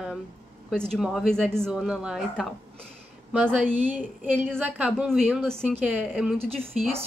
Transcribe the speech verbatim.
coisa de móveis Arizona lá e tal. Mas aí eles acabam vendo, assim, que é, é muito difícil